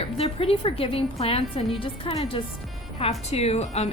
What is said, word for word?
They're pretty forgiving plants, and you just kind of just have to um,